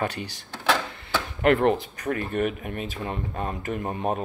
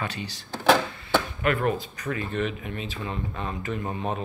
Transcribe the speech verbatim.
putties. Overall, it's pretty good. It means when I'm um, doing my model